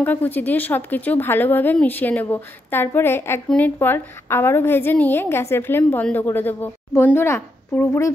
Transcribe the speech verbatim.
লঙ্কা কুচি দিয়ে সব কিছু ভালোভাবে মিশিয়ে নেব। তারপরে এক মিনিট পর আবারও ভেজে নিয়ে গ্যাসের ফ্লেম বন্ধ করে দেব। বন্ধুরা পুরোপুরি